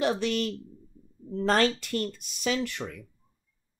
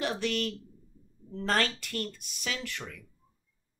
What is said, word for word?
of the nineteenth century,